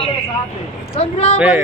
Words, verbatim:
संग्राम